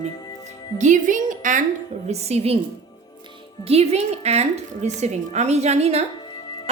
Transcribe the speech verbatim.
Giving and receiving, giving and receiving. আমি জানি না